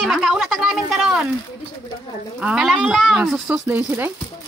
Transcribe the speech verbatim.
Makauna tag namin karon. Ah, kailangan lang. Masusos din sila.